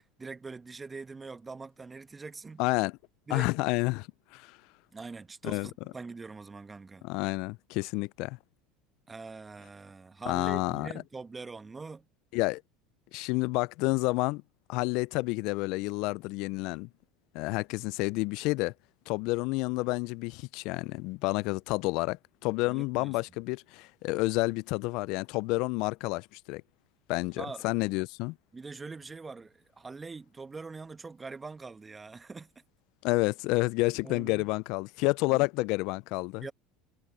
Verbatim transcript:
Direkt böyle dişe değdirme yok. Damaktan eriteceksin. Aynen. Direkt Aynen. yiyeceksin. Aynen. Cheetos Evet, fıstıktan gidiyorum o zaman kanka. aynen. Kesinlikle. Ee, Halley Aa, mi Toblerone mu? ya şimdi baktığın zaman Halley tabii ki de böyle yıllardır yenilen, e, herkesin sevdiği bir şey de Toblerone'un yanında bence bir hiç yani bana kalırsa tad olarak. Öyle Toblerone'un diyorsun. bambaşka bir e, özel bir tadı var. Yani Toblerone markalaşmış direkt bence. Ha, Sen ne diyorsun? bir de şöyle bir şey var. Halley Toblerone'un yanında çok gariban kaldı ya. Evet, evet, gerçekten Harbi. gariban kaldı. Fiyat olarak da gariban kaldı.